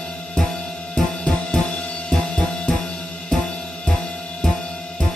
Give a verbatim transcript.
(no speech)